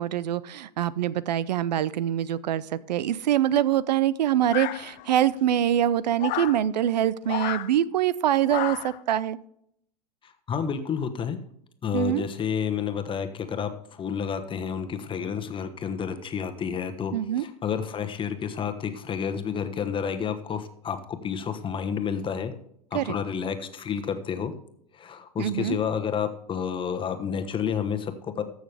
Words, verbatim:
छोटे जो आपने बताया कि हम बालकनी में जो कर सकते हैं, इससे मतलब होता है ना कि हमारे हेल्थ में या होता है ना कि मेंटल हेल्थ में भी कोई फ़ायदा हो सकता है? हाँ, बिल्कुल होता है। हुँ, अ, हुँ। जैसे मैंने बताया कि अगर आप फूल लगाते हैं, उनकी फ्रेग्रेंस घर के अंदर अच्छी आती है, तो हुँ, हुँ। अगर फ्रेश एयर के साथ एक फ्रेग्रेंस भी घर के अंदर आएगी, आपको फ आपको पीस ऑफ माइंड मिलता है। आप थोड़ा करेक्ट। रिलैक्स्ड फ़ील करते हो। हुँ, उसके हुँ। सिवा अगर आप अ, आप नेचुरली हमें सबको प